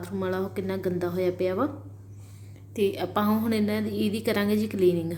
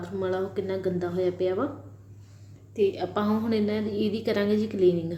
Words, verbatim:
Bathroom ਵਾਲਾ ਉਹ ਕਿੰਨਾ ਗੰਦਾ ਹੋਇਆ ਪਿਆ ਵਾ। ਤੇ ਆਪਾਂ ਹੁਣ ਇਹਨਾਂ ਦੀ ਇਹਦੀ ਕਰਾਂਗੇ ਜੀ ਕਲੀਨਿੰਗ।